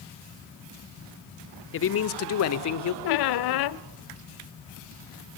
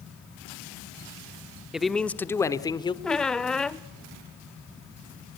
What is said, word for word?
If he means to do anything, he'll...